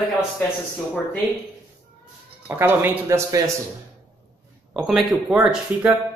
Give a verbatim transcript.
Aquelas peças que eu cortei, o acabamento das peças. Olha como é que o corte fica